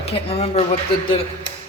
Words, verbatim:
I can't remember what the... the